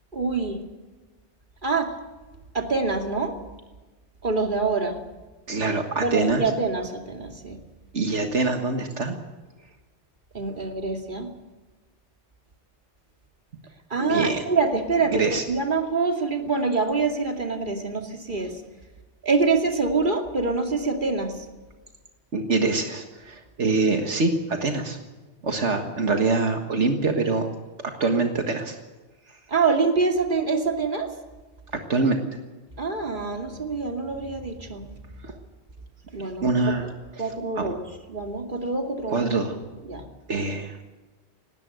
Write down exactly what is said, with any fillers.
Uy. Ah, Atenas, ¿no? O los de ahora. Claro, Bueno, sí, Atenas. Atenas, Atenas, sí. ¿Y Atenas dónde está? En, en Grecia. Ah, Bien, espérate, espérate, porque se Grecia. llama Juegos Olímpicos. Bueno, ya voy a decir Atenas, Grecia, no sé si es. Es Grecia seguro, pero no sé si Atenas. Grecia. Eh, sí, Atenas. O sea, en realidad Olimpia, pero actualmente Atenas. Ah, Olimpia es, Aten- es Atenas. Actualmente. Ah, no sabía, no lo habría dicho. Bueno, cuatro, Una... cuatro, ah, dos. Vamos, cuatro, dos, cuatro, uno. cuatro dos. Ya. Eh,